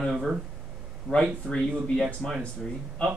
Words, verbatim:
over, right three would be x minus three, up